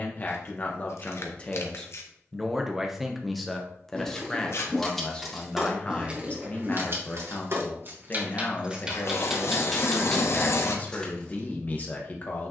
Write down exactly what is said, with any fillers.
Pack do not love jungle tales. Nor do I think, Misa, that a scratch more or less on thine hide is any matter for a council. Say now, the hairy Sylvanus. That once hurted thee, Misa, he called.